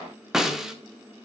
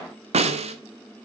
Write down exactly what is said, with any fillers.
(no speech)